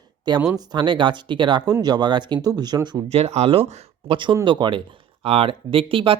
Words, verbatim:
তেমন স্থানে গাছটিকে রাখুন। জবা গাছ কিন্তু ভীষণ সূর্যের আলো পছন্দ করে। আর দেখতেই পাচ্ছেন